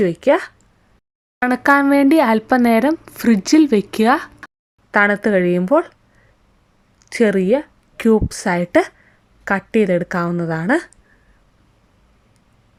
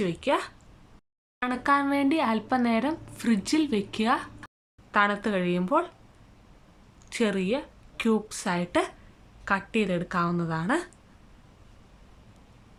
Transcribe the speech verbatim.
വയ്ക്കുക. തണുക്കാൻ വേണ്ടി അല്പനേരം ഫ്രിഡ്ജിൽ വയ്ക്കുക. തണുത്ത് കഴിയുമ്പോൾ ചെറിയ ക്യൂബ്സായിട്ട് കട്ട് ചെയ്തെടുക്കാവുന്നതാണ്.